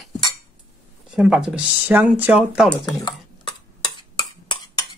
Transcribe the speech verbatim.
先把这个香蕉倒到这里面。